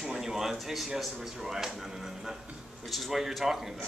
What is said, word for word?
when you want, it takes siesta with your wife, no, no, no, no, no, which is what you're talking about.